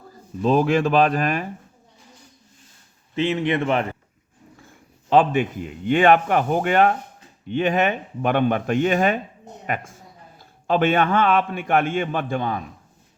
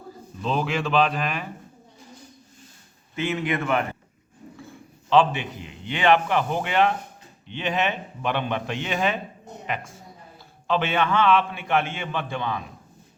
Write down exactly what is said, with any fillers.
दो गेंदबाज हैं, तीन गेंदबाज हैं। अब देखिए ये आपका हो गया, ये है बारंबारता, ये है एक्स। अब यहाँ आप निकालिए मध्यमान।